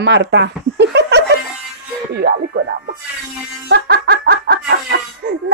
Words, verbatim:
Marta. Y dale con ambos.